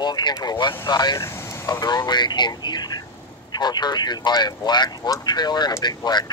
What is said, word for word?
Came from the west side of the roadway. It came east towards her. She was by a black work trailer and a big black